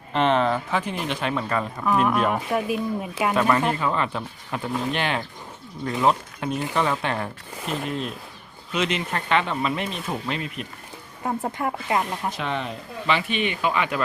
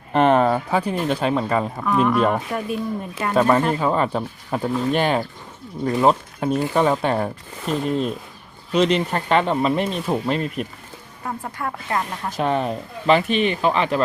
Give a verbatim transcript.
อ่าถ้าที่นี่จะใช้เหมือนกันครับดินเดียวจะดินเหมือนกันแต่บางที่เขาอาจจะอาจจะมีแยกหรือลดอันนี้ก็แล้วแต่ที่ที่คือดินแคคตัสอ่ะมันไม่มีถูกไม่มีผิดตามสภาพอากาศนะคะใช่บางที่เขาอาจจะ